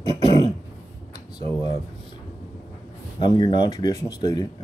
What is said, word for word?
So uh, I'm your non-traditional student.